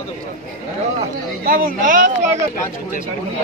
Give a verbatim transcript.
বাবুল না স্বাগত কাজ করেছে